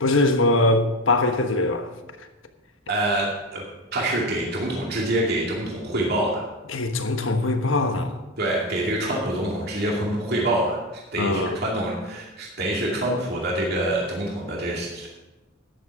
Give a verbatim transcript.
不是什么巴菲特之类的吧？呃，呃他是给总统直接给总统汇报的。给总统汇报的。对，给这个川普总统直接汇汇报的，等于是嗯，川总，等于是川普的这个总统的这